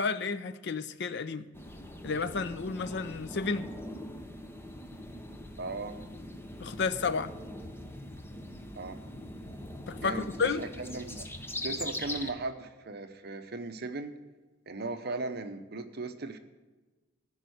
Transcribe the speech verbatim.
بقى اللي هي الحاجات الكلاسيكيه القديمه اللي مثلا نقول مثلا سبعة اه الخطايا السبعه اه فاكر الفيلم؟ كنت لسه بتكلم مع حد في في فيلم سبعة ان هو فعلا البلوت تويست اللي